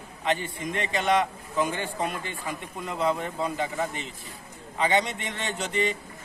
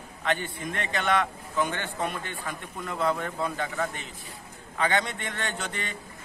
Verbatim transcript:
आज सिंधेकेला कांग्रेस कमिटी शांतिपूर्ण भाव बंद डाकरा देछि। आगामी दिन रे जदि